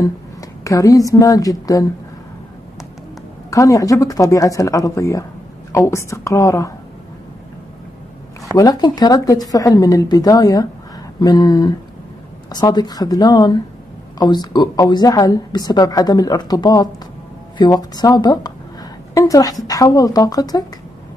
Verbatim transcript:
كاريزما جدا. كان يعجبك طبيعته الأرضية أو استقراره، ولكن كردة فعل من البداية من صادق خذلان أو أو زعل بسبب عدم الارتباط في وقت سابق، أنت راح تتحول طاقتك